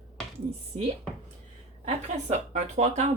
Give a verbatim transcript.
ici. Après ça, un trois quarts